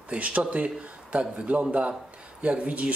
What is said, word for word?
tej szczoty. Tak wygląda. Jak widzisz,